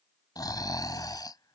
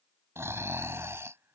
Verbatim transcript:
(no speech)